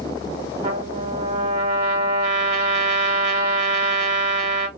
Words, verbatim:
(no speech)